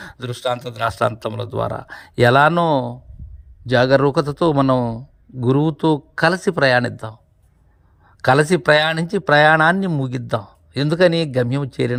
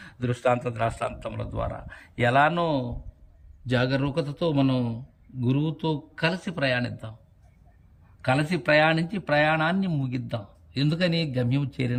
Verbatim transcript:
దృష్టాంత ద్రాష్టాంతముల ద్వారా ఎలానో జాగరూకతతో మనం గురువుతో కలిసి ప్రయాణిద్దాం, కలిసి ప్రయాణించి ప్రయాణాన్ని ముగిద్దాం. ఎందుకని గమ్యం చేరిన